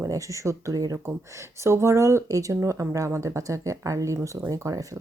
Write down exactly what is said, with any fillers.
মানে একশো সত্তর এরকম। সো ওভারঅল এই জন্য আমরা আমাদের বাচ্চাকে আর্লি মুসলমানি করাই ফেলবো।